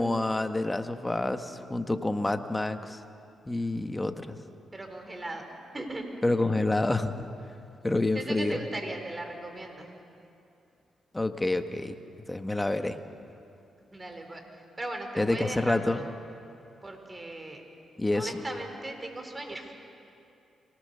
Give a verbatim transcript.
a The Last of Us junto con Mad Max y otras. Pero congelado. Pero congelado. Pero bien Siento frío. Que te gustaría, te la recomiendo. Ok, ok. Entonces me la veré. Dale, pues. Pero bueno, te Fíjate que hace rato. Porque ¿Y eso? honestamente tengo sueño.